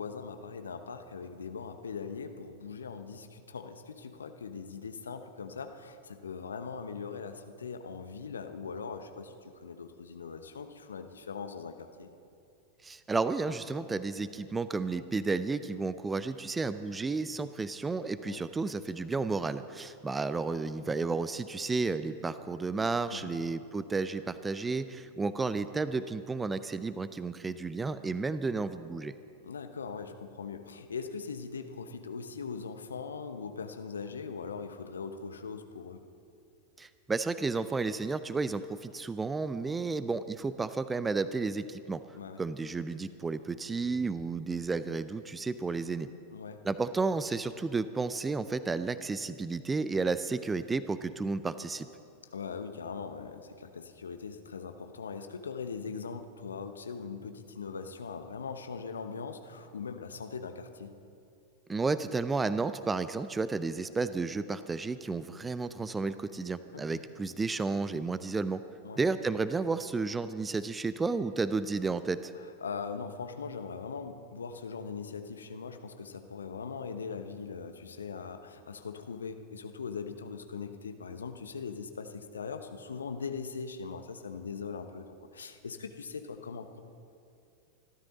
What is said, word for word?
Mon voisin m'a parlé d'un parc avec des bancs à pédalier pour bouger en discutant. Est-ce que tu crois que des idées simples comme ça, ça peut vraiment améliorer la santé en ville? Ou alors, je ne sais pas si tu connais d'autres innovations qui font la différence dans un quartier? Alors oui, hein, justement, tu as des équipements comme les pédaliers qui vont encourager, tu sais, à bouger sans pression et puis surtout, ça fait du bien au moral. Bah, alors, euh, il va y avoir aussi, tu sais, euh, les parcours de marche, les potagers partagés ou encore les tables de ping-pong en accès libre hein, qui vont créer du lien et même donner envie de bouger. D'accord, ouais, je comprends mieux. Et est-ce que ces idées profitent aussi aux enfants ou aux personnes âgées, ou alors il faudrait autre chose pour eux? Bah, c'est vrai que les enfants et les seniors, tu vois, ils en profitent souvent, mais bon, il faut parfois quand même adapter les équipements, Ouais, comme des jeux ludiques pour les petits ou des agrès doux, tu sais, pour les aînés. ouais. L'important, c'est surtout de penser en fait à l'accessibilité et à la sécurité pour que tout le monde participe. Ah bah oui, carrément, ouais, c'est clair que la sécurité, c'est très important. Et est-ce que tu aurais des exemples, toi, où, tu sais, où une petite innovation a vraiment changé l'ambiance ou même la santé d'un quartier? Ouais, totalement. À Nantes, par exemple, tu vois, tu as des espaces de jeux partagés qui ont vraiment transformé le quotidien, avec plus d'échanges et moins d'isolement. D'ailleurs, Ok. t'aimerais bien voir ce genre d'initiative chez toi ou t'as d'autres idées en tête? Euh, non, franchement, j'aimerais vraiment voir ce genre d'initiative chez moi. Je pense que ça pourrait vraiment aider la ville, euh, tu sais, à, à se retrouver et surtout aux habitants de se connecter. Par exemple, tu sais, les espaces extérieurs sont souvent délaissés chez moi. Ça, ça me désole un peu, tu vois. Est-ce que tu sais, toi, comment